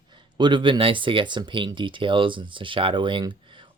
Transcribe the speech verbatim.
Would have been nice to get some paint details and some shadowing,